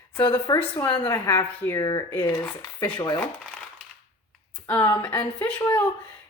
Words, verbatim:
So the first one that I have here is fish oil. Um, and fish oil